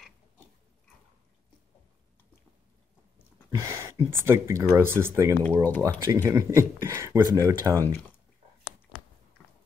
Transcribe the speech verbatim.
It's like the grossest thing in the world watching him with no tongue.